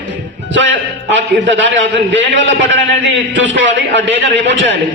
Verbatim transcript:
So దేని వల్ల పడ్డాడు అనేది చూసుకోవాలి, ఆ డేటాను రిమూవ్ చేయాలి.